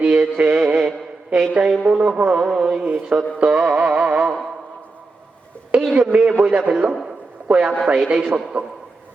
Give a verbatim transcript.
দিয়েছে, এটাই মনে হয় সত্য। এই যে মেয়ে বইলা ফেললো, কই আচ্ছা এটাই সত্য।